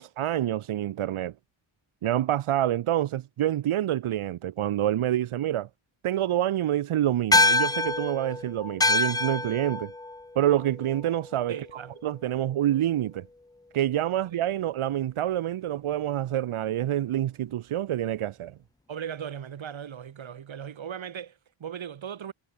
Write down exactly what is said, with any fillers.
años sin internet. Me han pasado. Entonces, yo entiendo el cliente cuando él me dice, mira, tengo dos años y me dicen lo mismo. Y yo sé que tú me vas a decir lo mismo. Yo entiendo el cliente. Pero lo que el cliente no sabe es que Sí, claro. nosotros tenemos un límite. Que ya más de ahí, no, lamentablemente, no podemos hacer nada. Y es la la institución que tiene que hacer. Obligatoriamente, claro, es lógico, es lógico, es lógico. Obviamente, vos me digo, todo otro